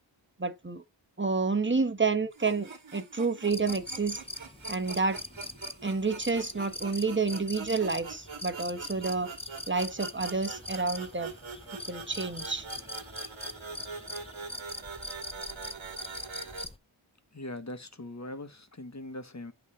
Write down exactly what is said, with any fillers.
but only then can a true freedom exist, and that enriches not only the individual lives but also the lives of others around them. It will change. Yeah, that's true. I was thinking the same.